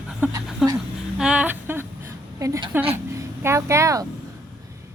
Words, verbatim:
อ่าเป็นไงแก้วแก้ว